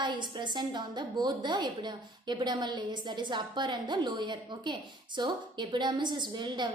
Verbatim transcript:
is present on the both the epidermal layers, that is upper and the lower. Okay, so epidermis is well developed.